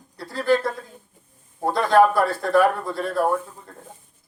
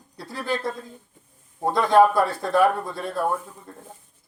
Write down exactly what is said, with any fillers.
इतनी बेकदरी, उधर से आपका रिश्तेदार भी गुजरेगा और भी गुजरेगा।